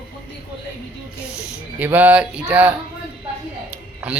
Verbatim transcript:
এবার এটা আমি